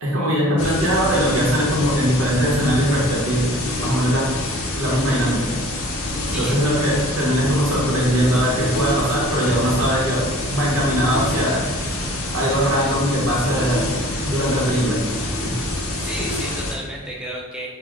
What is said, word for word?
Es como ya está planteado, pero ya salen como que diferentes escenarios y perspectivas, más o menos la, la misma dinámica. Entonces Sí, lo que termina es como sorprendiendo a ver qué puede pasar, pero ya uno sabe que va encaminado hacia algo random que pase durante la película. sí, sí, totalmente. Creo que